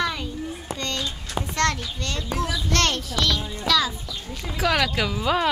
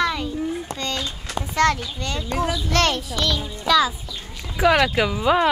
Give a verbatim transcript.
היי, פי, וסליק, וקוף, לשין, תף. כל הכבוד.